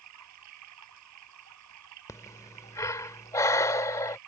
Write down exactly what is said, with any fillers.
(no speech)